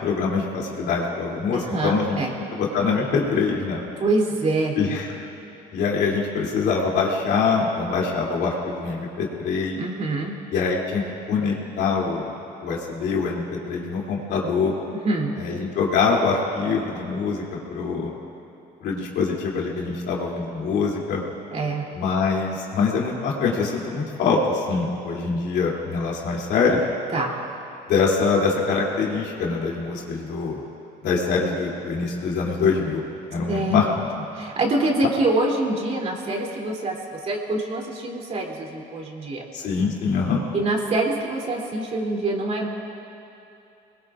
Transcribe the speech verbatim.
Programas de facilidade para a música, então Aham, a gente é. tinha que botar no M P três, né. Pois é. E e aí a gente precisava baixar, então baixava o arquivo em M P três, Uhum. e aí tinha que conectar o o USB, o M P três no computador, Uhum. aí a gente jogava o arquivo de música para o para o dispositivo ali que a gente estava ouvindo música, É. mas mas é muito marcante, eu sinto muito falta, assim, hoje em dia, em relação às séries, Tá. dessa dessa característica, né, das músicas do das séries do do início dos anos dois mil, eram muito marcantes. Certo. Ah, então quer dizer que hoje em dia, nas séries que você assis você continua assistindo séries hoje hoje em dia? Sim, sim, aham. E nas séries que você assiste hoje em dia não é